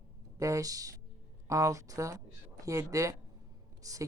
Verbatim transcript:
beş, altı, yedi, sekiz.